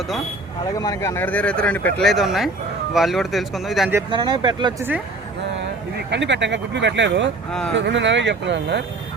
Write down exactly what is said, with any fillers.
అలాగే మనకి అన్నగారి దగ్గర అయితే రెండు పెట్టలు అయితే ఉన్నాయి, వాళ్ళు కూడా తెలుసుకుందాం. ఇది అని చెప్తున్నారన్నా పెట్టలు వచ్చేసి ఇది కండి పెట్టాక గుడ్లు పెట్టలేదు రెండున్నర చెప్తున్నా అన్న.